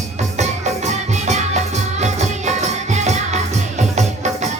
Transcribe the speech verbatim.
(no speech)